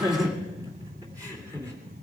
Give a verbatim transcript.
(no speech)